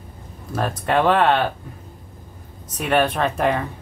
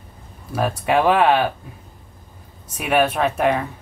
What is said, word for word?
Let's go up. See those right there?